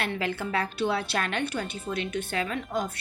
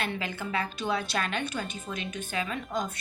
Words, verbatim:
and welcome back to our channel twenty-four into seven of